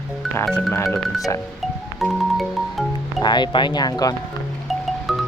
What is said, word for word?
พาขึ้นมาโรบินสันไปไปย่างก่อน